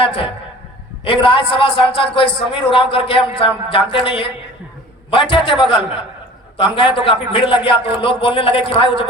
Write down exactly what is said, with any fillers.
एक राज्यसभा सांसद कोई समीर उरांव करके हम जानते नहीं है, बैठे थे बगल में, तो हम गए तो काफी भीड़ लग गया, तो लोग बोलने लगे कि भाई वो